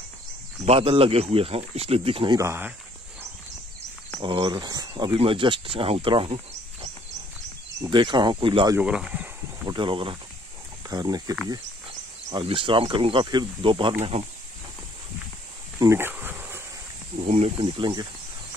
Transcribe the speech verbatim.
बादल लगे हुए हैं इसलिए दिख नहीं रहा है। और अभी मैं जस्ट यहाँ उतरा हूँ, देखा हूँ कोई लॉज वगैरह होटल वगैरह ठहरने के लिए, और विश्राम करूँगा। फिर दोपहर में हम घूमने पे निकलेंगे।